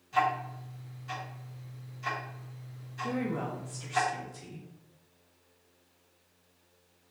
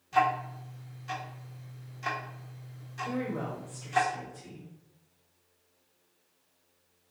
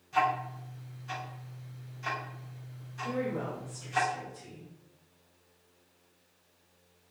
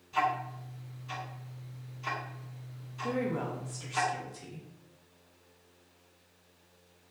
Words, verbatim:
Very well, Mister Skeelty.